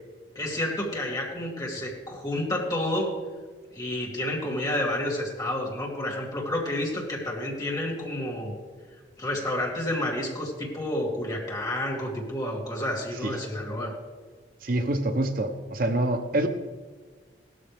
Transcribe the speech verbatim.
Es cierto que allá como que se junta todo y tienen comida de varios estados, ¿no? Por ejemplo, creo que he visto que también tienen como restaurantes de mariscos tipo Culiacán o tipo o cosas así, ¿no? De Sí, Sinaloa. sí, justo, justo. O sea, no, es,